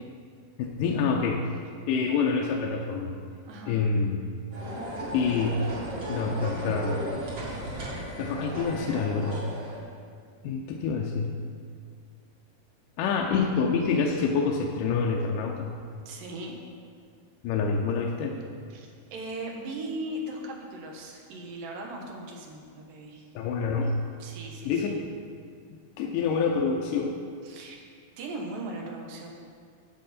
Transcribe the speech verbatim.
Sí, ah, okey. Eh, bueno, en esa plataforma. Ajá. Em, y no, está está Ajá, ay, te iba a decir algo. Eh, ¿qué te iba a decir? Ah, esto, ¿viste que hace poco se estrenó El Eternauta? Sí. No la vi, ¿vos la viste? Eh, vi dos capítulos y la verdad me gustó muchísimo lo que vi. Está buena, ¿no? Sí, sí, sí. Dicen que tiene buena producción. Tiene muy buena producción.